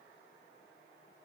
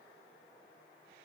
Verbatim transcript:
(no speech)